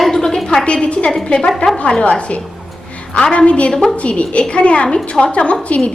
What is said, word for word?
দুটোকে ফাটিয়ে দিচ্ছি যাতে ফ্লেভারটা ভালো আসে। আর আমি দিয়ে দেবো চিনি, এখানে আমি ছ চামচ চিনি